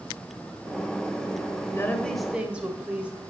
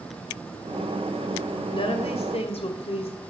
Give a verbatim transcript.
None of these things will please